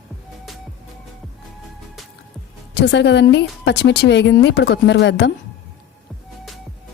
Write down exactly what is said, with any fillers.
చూసారు కదండి, పచ్చిమిర్చి వేగింది. ఇప్పుడు కొత్తిమీర వేద్దాం.